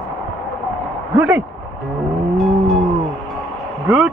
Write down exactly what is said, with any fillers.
Goody. Good.